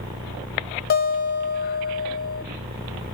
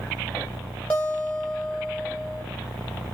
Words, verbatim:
(no speech)